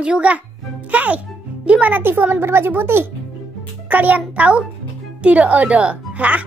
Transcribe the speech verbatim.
juga. Hei, di mana T V Woman berbaju putih? Kalian tahu? Tidak ada. Hah?